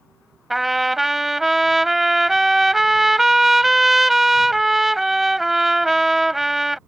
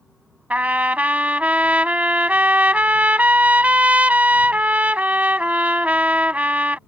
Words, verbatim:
(no speech)